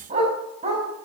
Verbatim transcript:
(no speech)